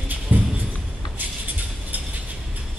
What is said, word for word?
(no speech)